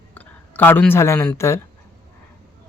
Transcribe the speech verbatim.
काढून झाल्यानंतर